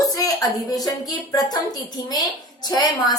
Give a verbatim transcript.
दूसरे अधिवेशन की प्रथम तिथि में छह मास